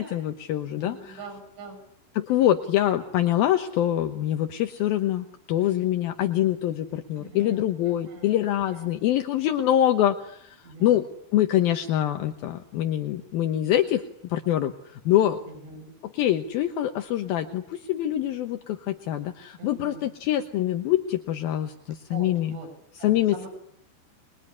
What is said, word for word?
вообще уже, да? Да, да. Так вот, я поняла, что мне вообще всё равно, кто возле меня: один и тот же партнёр или Мгм, другой, мгм. или разный, или их вообще много. Ну, мы, конечно, это, мы не мы не из этих партнёров, но Мгм. окей, чё их о осуждать? Ну, пусть себе люди живут, как хотят, да. Вы просто Мгм. честными будьте, пожалуйста, с Вот самими вот, это самими с самое